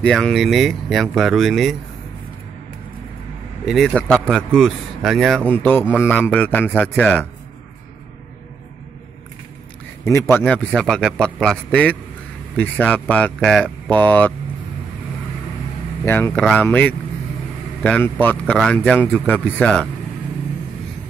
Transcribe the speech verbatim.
yang ini, yang baru ini, ini tetap bagus, hanya untuk menampilkan saja. Ini potnya bisa pakai pot plastik, bisa pakai pot yang keramik, dan pot keranjang juga bisa.